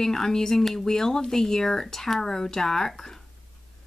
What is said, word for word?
I'm using the Wheel of the Year Tarot deck.